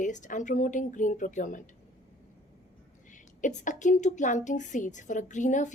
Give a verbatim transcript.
waste and promoting green procurement. It's akin to planting seeds for a greener